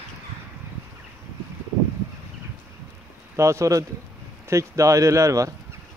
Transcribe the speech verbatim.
Daha sonra tek daireler var.